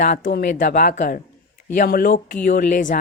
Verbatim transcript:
दांतों में दबाकर यमलोक की ओर ले जाना।